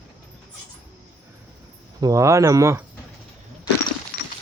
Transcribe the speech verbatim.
వానమ్మా